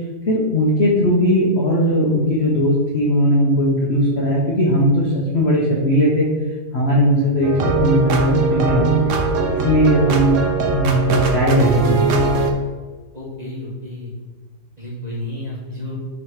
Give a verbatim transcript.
फिर उनके थ्रू ही और उनकी जो दोस्त थी उन्होंने हमको इंट्रोड्यूस कराया क्योंकि हम तो सच में बड़े शर्मीले थे। हमारे मुँह से तो एक शब्द निकलना भी नहीं आता। इसलिए हम अ, लजाए रहे थे उस वक़्त। Okay, okay. चलिए कोई नहीं, आपकी जो